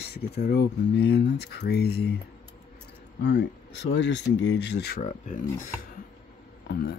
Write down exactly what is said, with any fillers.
Just to get that open, man. That's crazy. Alright, so I just engaged the trap pins on that